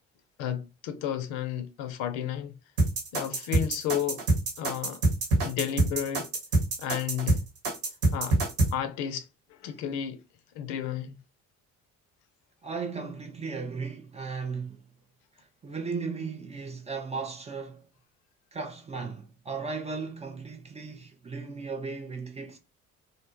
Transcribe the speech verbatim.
uh, twenty forty-nine uh, feels so uh, deliberate and uh, artistically driven. I completely agree, and Villeneuve is a master craftsman. Arrival completely blew me away with its